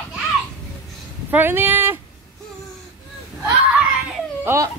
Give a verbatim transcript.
Throw it in the air. Oh.